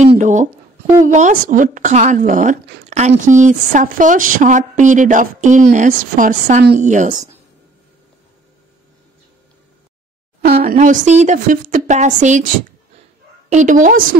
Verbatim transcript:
window, who was wood carver, and he suffered short period of illness for some years. Uh, now see the fifth passage. It was